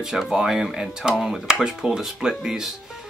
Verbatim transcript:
Volume and tone with the push-pull to split these